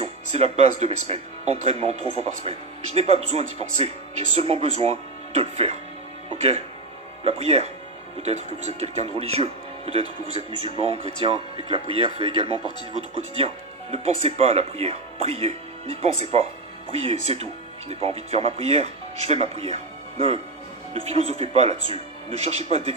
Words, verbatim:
C'est la base de mes semaines. Entraînement trois fois par semaine. Je n'ai pas besoin d'y penser. J'ai seulement besoin de le faire. Ok? La prière. Peut-être que vous êtes quelqu'un de religieux. Peut-être que vous êtes musulman, chrétien, et que la prière fait également partie de votre quotidien. Ne pensez pas à la prière. Priez. N'y pensez pas. Priez, c'est tout. Je n'ai pas envie de faire ma prière. Je fais ma prière. Ne, ne philosophez pas là-dessus. Ne cherchez pas d'explications.